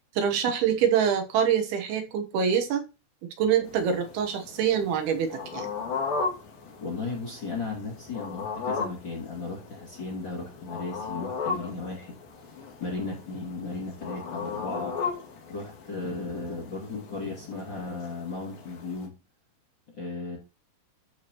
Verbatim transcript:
ترشّح لي كده قرية سياحية تكون كويسة، وتكون أنت جرّبتها شخصيًا وعجبتك يعني. والله بُصّي، أنا عن نفسي أنا رُحت كذا مكان، أنا رُحت هاسيندا، رُحت مراسي، رُحت مارينا واحد، مارينا اتنين، مارينا تلاتة و4، رُحت برضه قرية اسمها mountain view آآ